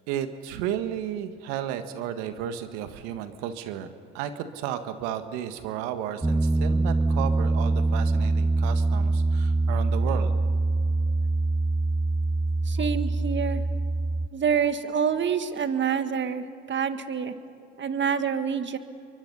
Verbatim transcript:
It really highlights our diversity of human culture. I could talk about this for hours and still not cover all the fascinating customs around the world. Same here. There is always another country, another region